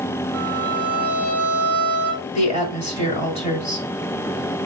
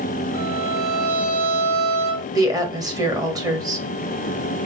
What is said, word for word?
The atmosphere alters.